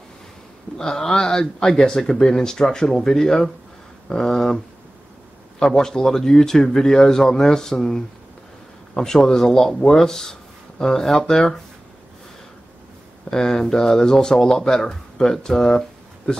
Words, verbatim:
I, I guess it could be an instructional video. Um, I've watched a lot of YouTube videos on this, and I'm sure there's a lot worse uh, out there, and uh, there's also a lot better. But uh, this